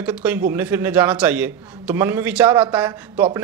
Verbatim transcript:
तो कहीं घूमने फिरने जाना चाहिए, तो मन में विचार आता है तो अपने